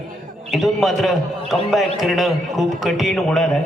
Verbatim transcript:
इथून मात्र कमबॅक करणं खूप कठीण होणार आहे.